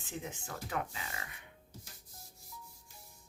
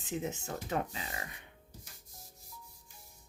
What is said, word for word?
see this, so it don't matter.